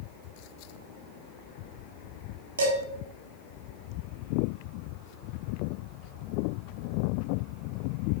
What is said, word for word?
(no speech)